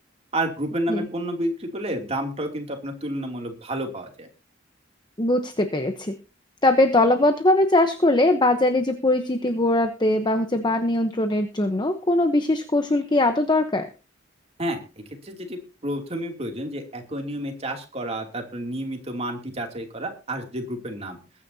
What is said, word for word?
আর গ্রুপের নামে হুম। পণ্য বিক্রি করলে দামটাও কিন্তু আপনার তুলনামূলক ভালো পাওয়া যায়। বুঝতে পেরেছি। তবে দলবদ্ধভাবে চাষ করলে বাজারে যে পরিচিতি গড়াতে বা হচ্ছে বার নিয়ন্ত্রণের জন্য কোনো বিশেষ কৌশল কি আদৌ দরকার? হ্যাঁ, এক্ষেত্রে যেটি প্রথম এই প্রয়োজন যে একই নিয়মে চাষ করা, তারপরে নিয়মিত মানটি যাচাই করা আর যে গ্রুপের নাম।